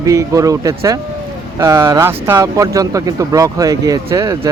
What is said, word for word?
গড়ে উঠেছে, রাস্তা পর্যন্ত কিন্তু ব্লক হয়ে গিয়েছে।